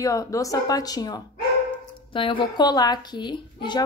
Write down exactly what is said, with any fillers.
E ó, do sapatinho, ó. Então eu vou colar aqui e já